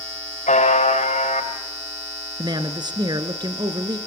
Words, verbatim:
The man of the sneer looked him over